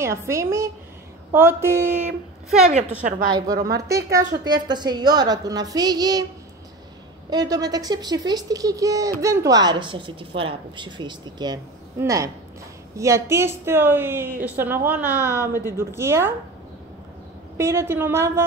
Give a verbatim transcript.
Μια φήμη ότι φεύγει από το Survivor ο Μαρτίκας, ότι έφτασε η ώρα του να φύγει. Εν τω μεταξύ ψηφίστηκε και δεν του άρεσε αυτή τη φορά που ψηφίστηκε. Ναι, γιατί στο, στον αγώνα με την Τουρκία πήρε την ομάδα